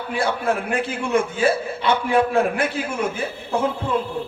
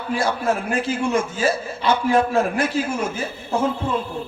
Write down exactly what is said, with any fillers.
আপনি আপনার নেকিগুলো দিয়ে আপনি আপনার নেকিগুলো দিয়ে তখন পূরণ করবেন।